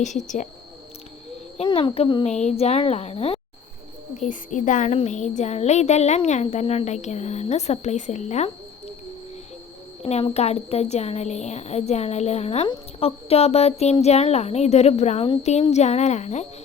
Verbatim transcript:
പ്രതീക്ഷിച്ച്. ഇനി നമുക്ക് മെയ് ജേണലാണ്. ഗൈസ്, ഇതാണ് മെയ് ജേണൽ. ഇതെല്ലാം ഞാൻ തന്നെ ഉണ്ടാക്കിയതാണ്, സപ്ലൈസ് എല്ലാം. ഇനി നമുക്ക് അടുത്ത ജേണൽ ജേണൽ കാണാം. October theme ജേണലാണ്. ഇതൊരു ബ്രൗൺ തീം ജേണലാണ്.